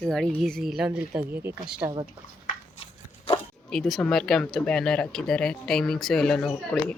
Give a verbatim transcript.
ಗಾಡಿ ಈಸಿ ಇಲ್ಲಾಂದ್ರೆ ತೆಗಿಯೋಕ್ಕೆ ಕಷ್ಟ ಆಗುತ್ತೆ. ಇದು ಸಮ್ಮರ್ ಕ್ಯಾಂಪ್ದು ಬ್ಯಾನರ್ ಹಾಕಿದ್ದಾರೆ, ಟೈಮಿಂಗ್ಸು ಎಲ್ಲ ನೋಡ್ಕೊಳ್ಳಿ.